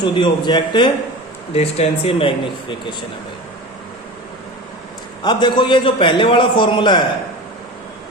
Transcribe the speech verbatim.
to the object distance या magnification है भाई। अब देखो ये जो पहले वाला फॉर्मूला है